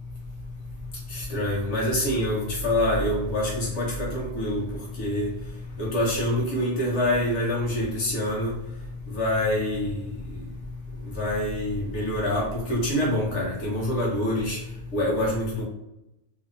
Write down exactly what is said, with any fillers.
Estranho. Mas assim, eu vou te falar, eu acho que você pode ficar tranquilo, porque eu tô achando que o Inter vai, vai dar um jeito esse ano, vai, vai melhorar, porque o time é bom, cara. Tem bons jogadores, o- eu gosto muito do